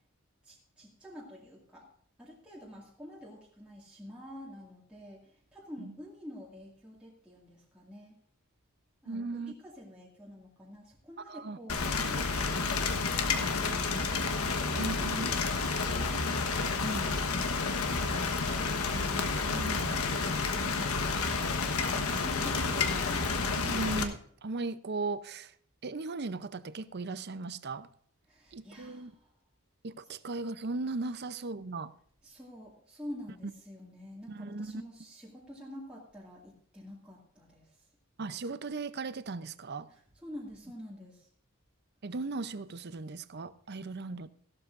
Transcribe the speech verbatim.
ち, ちっちゃなというか、ある程度まあそこまで大きくない島なので、多分海の影響でっていうんですかね、あの海風の影響なのかな、そこまでこうあまりこう、え、日本人の方って結構いらっしゃいました？行いやく、行く機会がそんななさそうな。そうそうなんですよね。なんか私も仕事じゃなかったら行ってなかったです。あ、仕事で行かれてたんですか？そうなんです、そうなんです。え、どんなお仕事するんですかアイルランド？